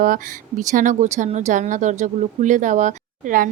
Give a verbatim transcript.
বিছানা গোছানো, জানলা দরজাগুলো খুলে দেওয়া, রান্না